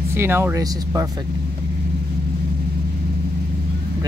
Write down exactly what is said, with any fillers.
See, now race is perfect.